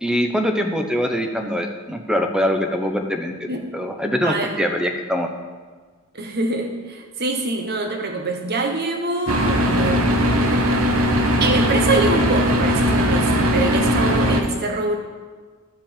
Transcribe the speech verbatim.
¿Y cuánto tiempo te vas dedicando a eso? No, claro, fue algo que tampoco te mencioné, pero empecemos por Vale. tierra, ya que estamos. Sí, sí, no, no te preocupes. Ya llevo, a ver, en la empresa llevo un poco, para ser honesta, pero en esto, en este rubro